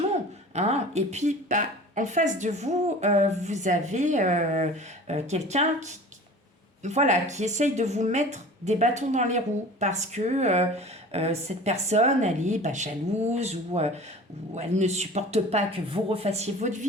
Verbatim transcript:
Hein, et puis, bah, en face de vous, euh, vous avez euh, euh, quelqu'un qui, voilà, qui essaye de vous mettre des bâtons dans les roues parce que euh, euh, cette personne, elle est bah, jalouse ou, euh, ou elle ne supporte pas que vous refassiez votre vie.